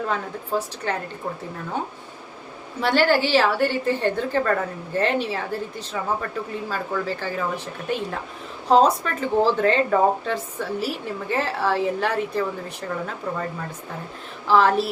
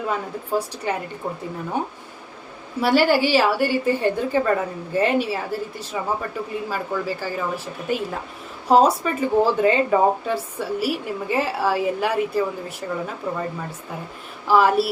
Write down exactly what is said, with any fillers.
ಅಲ್ವಾ ಅನ್ನೋದಕ್ಕೆ first clarity ಕೊಡ್ತೀನಿ ನಾನು. ಮೊದಲನೇದಾಗಿ ಯಾವುದೇ ರೀತಿ ಹೆದರಿಕೆ ಬೇಡ ನಿಮಗೆ. ನೀವು ಯಾವುದೇ ರೀತಿ ಶ್ರಮಪಟ್ಟು ಕ್ಲೀನ್ ಮಾಡ್ಕೊಳ್ಬೇಕಾಗಿರೋ ಅವಶ್ಯಕತೆ ಇಲ್ಲ. ಹಾಸ್ಪಿಟ್ಲಿಗೆ ಹೋದರೆ ಡಾಕ್ಟರ್ಸ್ ಅಲ್ಲಿ ನಿಮಗೆ ಎಲ್ಲ ರೀತಿಯ ಒಂದು ವಿಷಯಗಳನ್ನು ಪ್ರೊವೈಡ್ ಮಾಡಿಸ್ತಾರೆ. ಅಲ್ಲಿ